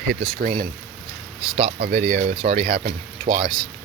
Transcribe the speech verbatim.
hit the screen and stop my video. It's already happened twice.